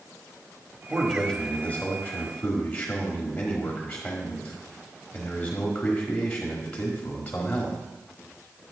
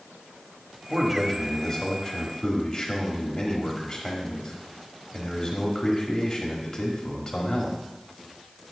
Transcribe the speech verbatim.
Poor judgment in the selection of food is shown in many workers' families, and there is no appreciation of its influence on health.